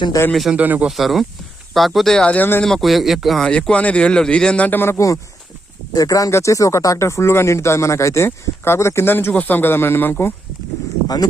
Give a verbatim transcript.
Tyre machine తోనే వస్తారు. కాకపోతే అదేమైంది మాకు ఎక్కువ అనేది వెళ్ళదు. ఇది ఏంటంటే మనకు ఎకరానికి వచ్చేసి ఒక ట్రాక్టర్ ఫుల్ గా నిండుతుంది మనకైతే. కాకపోతే కింద నుంచి వస్తాం కదా మనకు, అందుకు